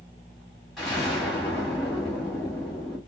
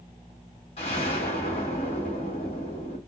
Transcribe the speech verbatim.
(no speech)